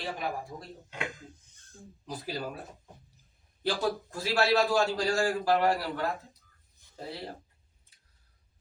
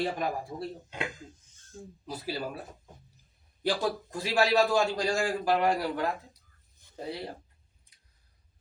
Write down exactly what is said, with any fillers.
अपना बात हो गई हो मुश्किल है मामला या कोई खुशी वाली बात हो आदमी पहले बारात है चले जाइए आप